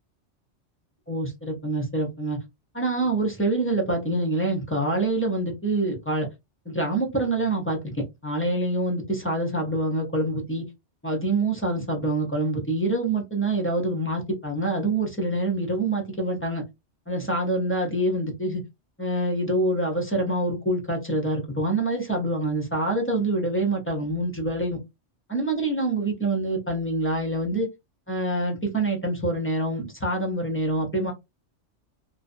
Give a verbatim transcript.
ஓ! சிறப்புங்க, சிறப்புங்க. ஆனா, ஒரு சில வீடுகள்ல பார்த்தீங்கன்னு வைங்களேன், காலையில வந்துட்டு கால கிராமப்புறங்கள்ல நான் பார்த்துருக்கேன். காலையிலயும் வந்துட்டு சாதம் சாப்பிடுவாங்க, குழம்பு ஊத்தி. மதியமும் சாதம் சாப்பிடுவாங்க, குழம்பு ஊத்தி. இரவு மட்டும் தான் ஏதாவது மாத்திப்பாங்க. அதுவும் ஒரு சில நேரம் இரவும் மாத்திக்க மாட்டாங்க. அந்த சாதம் இருந்தா அதையே வந்துட்டு அ ஏதோ ஒரு அவசரமா ஒரு கூழ் காய்ச்சறதா இருக்கட்டும், அந்த மாதிரி சாப்பிடுவாங்க. அந்த சாதத்த வந்து விடவே மாட்டாங்க மூன்று வேளையும். அந்த மாதிரிலாம் உங்க வீட்ல வந்து பண்ணுவீங்களா? இல்ல வந்து அ டிஃபன் ஐட்டம்ஸ் ஒரு நேரம், சாதம் ஒரு நேரம் அப்படி